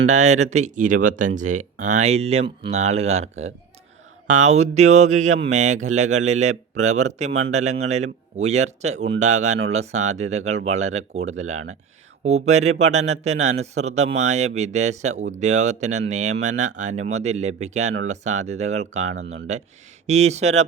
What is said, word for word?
രണ്ടായിരത്തി ഇരുപത്തഞ്ച് ആയില്യം നാളുകാർക്ക് ഔദ്യോഗിക മേഖലകളിലെ പ്രവൃത്തി മണ്ഡലങ്ങളിലും ഉയർച്ച ഉണ്ടാകാനുള്ള സാധ്യതകൾ വളരെ കൂടുതലാണ്. ഉപരിപഠനത്തിനനുസൃതമായ വിദേശ ഉദ്യോഗത്തിന് നിയമന അനുമതി ലഭിക്കാനുള്ള സാധ്യതകൾ കാണുന്നുണ്ട്. ഈശ്വര